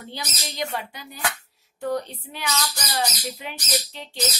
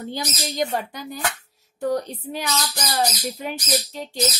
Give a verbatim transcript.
aluminium के ये बर्तन है, तो इसमें आप डिफरेंट शेप के केक